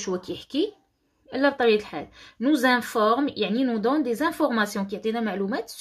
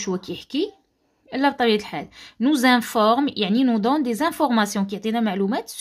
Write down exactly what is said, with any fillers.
هو كيحكي الا بطبيعه الحال. نو انفورم يعني نو دون دي انفورماسيون، كيعطينا معلومات